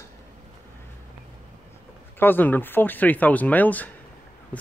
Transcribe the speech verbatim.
Car's done forty-three thousand miles.